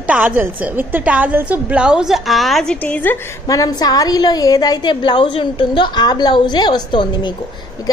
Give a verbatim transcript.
Tassels with tassels. Blouse as it is మనం సారీలో ఏదైతే బ్లౌజ్ ఉంటుందో ఆ బ్లౌజే వస్తుంది మీకు.